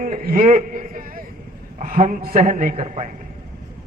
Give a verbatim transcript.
ये हम सहन नहीं कर पाएंगे।